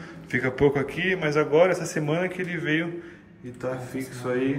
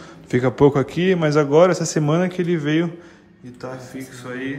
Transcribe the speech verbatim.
Fica pouco aqui, mas agora, essa semana que ele veio e tá fixo aí.